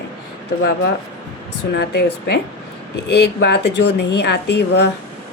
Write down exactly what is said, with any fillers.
तो बाबा सुनाते उस पर कि एक बात जो नहीं आती वह